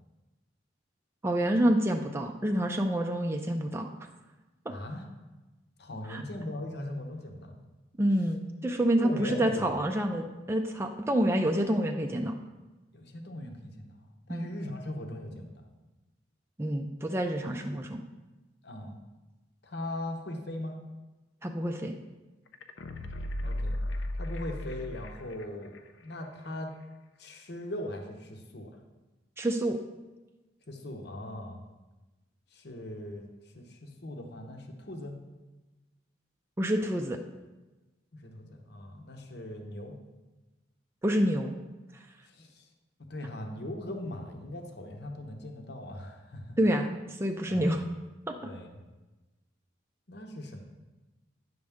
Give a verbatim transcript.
草原上见不到，日常生活中也见不到。啊？草原见不到，日常生活中见不到。嗯，就说明它不是在动物园也见不到，草王上的。呃，草动物园有些动物园可以见到。有些动物园可以见到，但是日常生活中又见不到。嗯，不在日常生活中。哦，它会飞吗它不会飞。？OK，它不会飞，然后那它吃肉还是吃素啊？吃素。吃素啊，是是吃素的话，那是兔子，不是兔子。不是兔子啊，那是牛。不是牛。不对哈，牛和马应该草原上都能见得到啊。对呀、所以不是牛。嗯，对，那是什么？